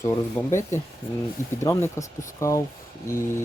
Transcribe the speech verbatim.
розбомбити. І підрамника спускав, і